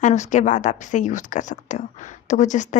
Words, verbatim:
And उसके बाद आप इसे यूज़ कर सकते हो। तो कुछ इस